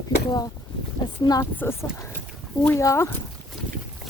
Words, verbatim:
People are as nuts as we are.